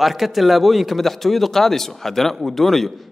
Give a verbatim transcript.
arka tallaabooyinka madaxtooyadu qaadayso haddana uu doonayo